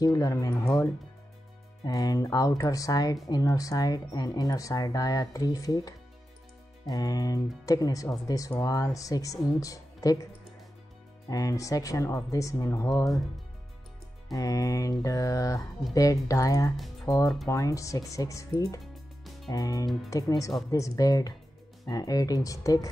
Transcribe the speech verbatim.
tubular manhole, and outer side, inner side and inner side dia three feet, and thickness of this wall six inch thick, and section of this manhole, and uh, bed dia four point six six feet, and thickness of this bed uh, eight inch thick,